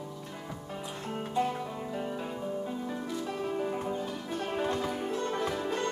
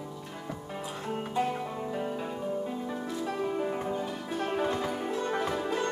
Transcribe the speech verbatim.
(no speech)